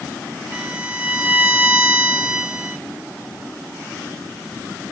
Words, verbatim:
(no speech)